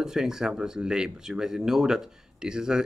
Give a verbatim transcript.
The training example is labels. You basically know that this is a